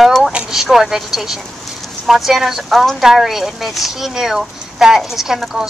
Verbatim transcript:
grow and destroy vegetation. Monsanto's own diary admits he knew that his chemicals